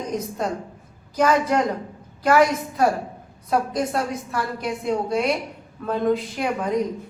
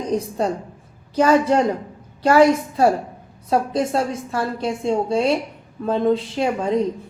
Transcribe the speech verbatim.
स्थल, क्या जल, क्या स्थल, सबके सब स्थान कैसे हो गए? मनुष्य भरिल।